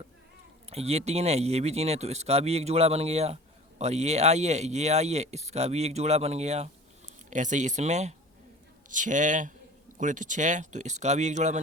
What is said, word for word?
ये तीन है, ये भी तीन है, तो इसका भी एक जोड़ा बन गया। और ये आई है, ये आई है, इसका भी एक जोड़ा बन गया। ऐसे ही इसमें छः गुणित छः, तो इसका भी एक जोड़ा बन